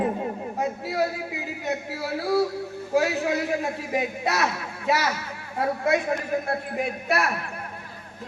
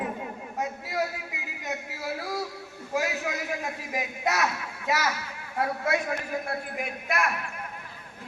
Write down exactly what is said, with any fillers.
પત્નીઓની પીડી વ્યક્તિઓનું કોઈ સોલ્યુશન નથી બેઠતા. જા, તારું કઈ સોલ્યુશન નથી બેઠતા.